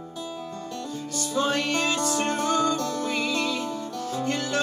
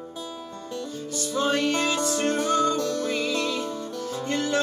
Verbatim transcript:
It's for you to